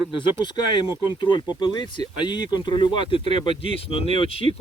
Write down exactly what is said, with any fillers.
Запускаємо контроль попелиці, а її контролювати треба дійсно неочікувано.